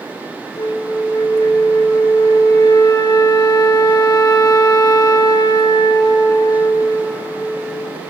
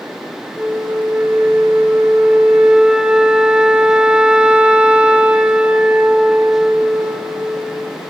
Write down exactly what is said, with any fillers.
(no speech)